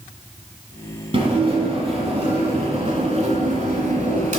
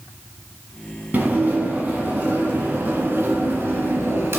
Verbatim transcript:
(no speech)